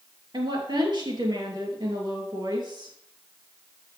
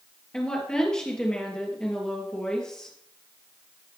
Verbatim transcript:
"And what then?" she demanded in a low voice.